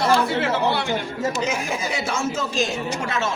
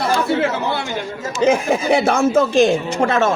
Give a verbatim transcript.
দান্ত কে ছোটা